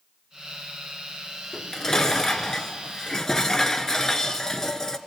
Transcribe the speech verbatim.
(no speech)